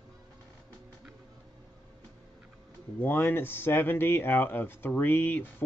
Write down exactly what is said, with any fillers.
one seventy out of three